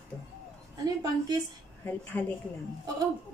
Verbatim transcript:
Ano yung pangkis? Hal halik lang. Oo,